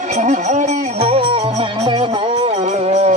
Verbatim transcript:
हरि हो मन मोले।